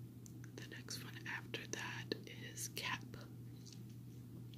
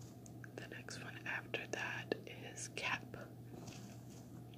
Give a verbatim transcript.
The next one after that is Cap.